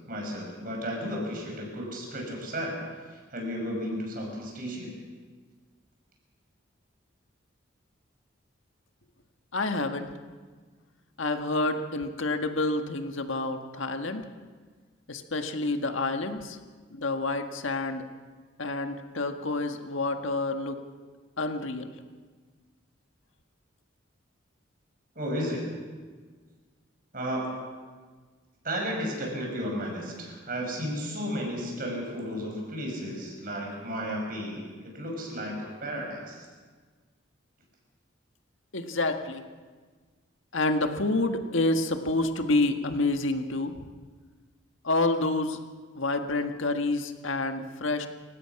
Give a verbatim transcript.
myself, but I do appreciate a good stretch of sand. Have you ever been to Southeast Asia? I haven't. I've heard incredible things about Thailand, especially the islands. The white sand and turquoise water look unreal. Oh, is it? Uh, Thailand is definitely on my list. I have seen so many stunning photos of places like Maya Bay. It looks like a paradise. Exactly. And the food is supposed to be amazing too. All those vibrant curries and fresh